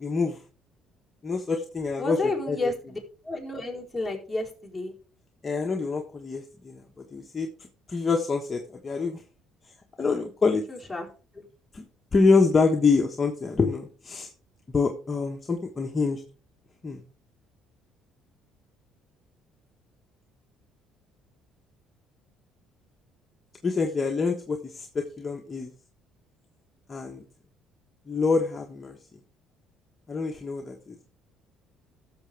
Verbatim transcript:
we move. No such thing as Was God that should even provide yesterday? everything. I don't know anything like yesterday. And I know they will not call it yesterday now, but they will say pre- previous sunset. I, mean, I don't, I don't know, call it True, Sha. previous dark day or something. I don't know, but um, something unhinged. Hmm. Recently, I learned what a speculum is, and Lord have mercy. I don't know if you know what that is.